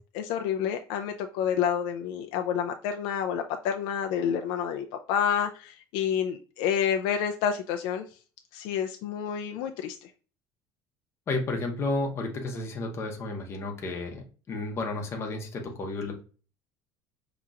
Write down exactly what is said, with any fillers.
Es horrible. A mí me tocó del lado de mi abuela materna, abuela paterna, del hermano de mi papá, y, eh, ver esta situación sí es muy, muy triste. Oye, por ejemplo, ahorita que estás diciendo todo eso, me imagino que, mm, bueno, no sé, más bien si te tocó vivirlo